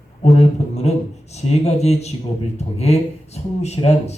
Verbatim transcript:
오늘 본문은 세 가지의 직업을 통해 성실한